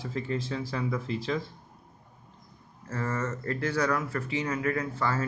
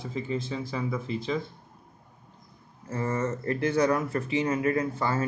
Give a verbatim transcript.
specifications and the features. Uh, it is around fifteen hundred and five